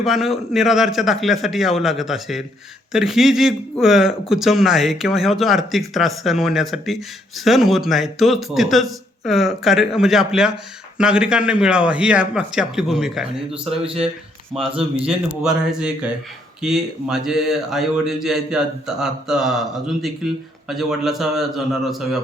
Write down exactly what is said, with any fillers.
निराधारच्या दाखल्यासाठी यावं लागत असेल तर ही जी कुचंबणा आहे किंवा ह्या जो आर्थिक त्रास सहन होण्यासाठी सहन होत नाही तो तिथंच कार्य म्हणजे आपल्या नागरिकांना मिळावा ही मागची आपली भूमिका आहे. आणि दुसरा विषय माझं विजन उभं राहायचं एक आहे की माझे आई वडील जे आहेत ते आता अजून देखील माझ्या वडिलाचा जनावरांचा व्यापार